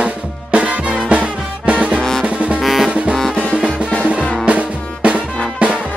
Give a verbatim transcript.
(no speech)